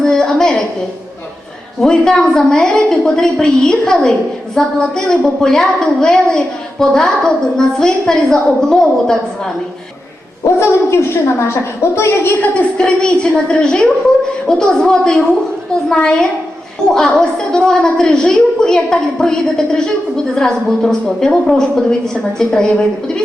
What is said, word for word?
З Америки. Воякам з Америки, котрі приїхали, заплатили, бо поляки ввели податок на цвинтарі за обнову так званий. Оце Лемківщина наша. Ото як їхати з Криниці на Крижівку, ото Злотий Рух, хто знає. А ось це дорога на Крижівку, і як так проїдете Крижівку, буде зразу будуть Росток. Я вам прошу подивитися на ці краєвиди.